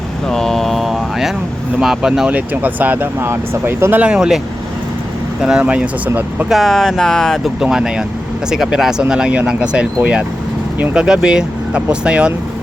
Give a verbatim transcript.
So ayan, lumapad na ulit yung kalsada mga kabis ako. Ito na lang yung huli. Ito na naman yung susunod pagka nadugtungan na yon, kasi kapiraso na lang yon hanggang sa El Puyat. Yung kagabi tapos na yon,